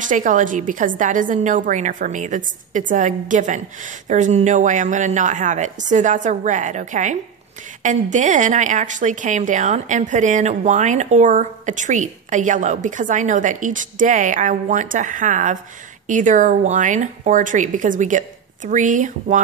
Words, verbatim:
Shakeology, because that is a no-brainer for me. That's it's a given. There's no way I'm going to not have it. So that's a red, okay? And then I actually came down and put in wine or a treat, a yellow, because I know that each day I want to have either wine or a treat, because we get three wine